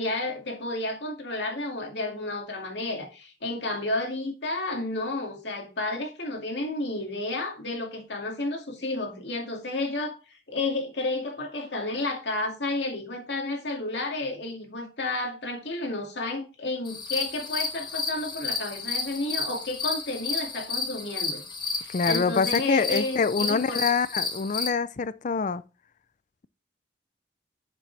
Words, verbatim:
ya te podía controlar de, u- de alguna otra manera. En cambio, ahorita no, o sea, hay padres que no tienen ni idea de lo que están haciendo sus hijos y entonces ellos eh, creen que porque están en la casa y el hijo está en el celular, eh, el hijo está tranquilo y no saben en qué, qué puede estar pasando por la cabeza de ese niño o qué contenido está consumiendo. Claro, lo que Entonces pasa es es, que este, es, es uno le importante. da, uno le da cierto,